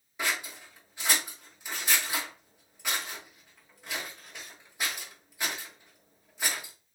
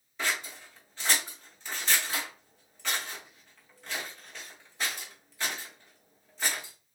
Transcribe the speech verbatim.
(no speech)